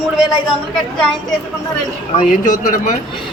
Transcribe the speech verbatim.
మూడు వేల ఐదు వందలు కట్టి జాయిన్ చేసుకున్నారండి. ఏం చదువుతున్నాడమ్మా?